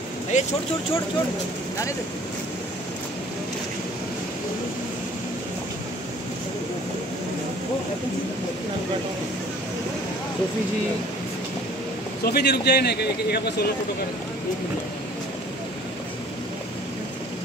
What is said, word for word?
ये छोड़ छोड़ छोड़ छोड़ जाने दे। सोफी जी सोफी जी रुक जाए ना, एक एक आपका सोलो फोटो कर।